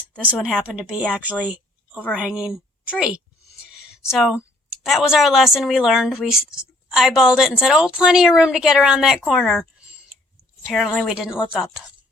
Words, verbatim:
This one happened to be actually overhanging tree. So that was our lesson we learned. We eyeballed it and said, oh, plenty of room to get around that corner. Apparently we didn't look up.